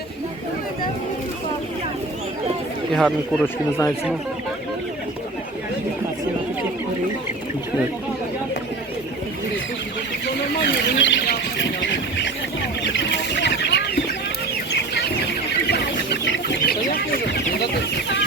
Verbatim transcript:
Такі гарні курочки, не знаю ціну.